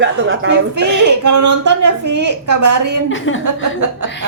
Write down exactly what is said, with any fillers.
Gak tuh gak tahu. Vivi, kalau nonton ya Vi, kabarin.